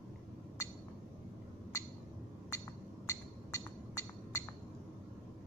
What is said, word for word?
(no speech)